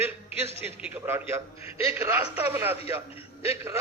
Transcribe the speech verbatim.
फिर किस चीज की घबराहट यार? एक रास्ता बना दिया, एक